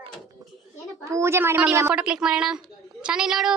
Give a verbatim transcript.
ಪೂಜೆ ಮಾಡಿ photo click ಮಾಡೋಣ. ಚೆನ್ನಾಗಿ ನೋಡು.